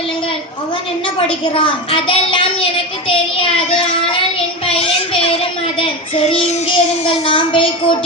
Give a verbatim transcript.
அவன் என்ன படிக்கிறான்? அதெல்லாம் எனக்கு தெரியாது. ஆனால் என் பையன் பேரு மதன். சரி, இங்கே இருங்கள், நாம் போய் கூட்டி